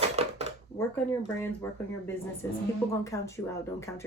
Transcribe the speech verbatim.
Work on your brands, work on your businesses. Mm-hmm. People gonna count you out. Don't count